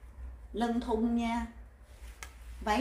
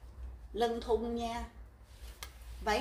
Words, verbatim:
lân thun nha. Váy